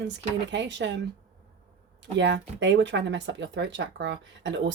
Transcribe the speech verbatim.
communication. Yeah, they were trying to mess up your throat chakra and also